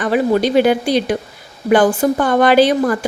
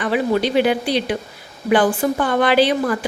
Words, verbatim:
അവൾ മുടി വിടർത്തിയിട്ടു. ബ്ലൗസും പാവാടയും മാത്രം